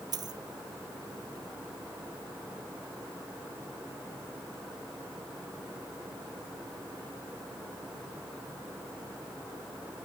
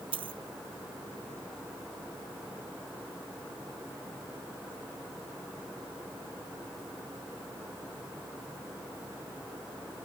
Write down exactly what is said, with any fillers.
(no speech)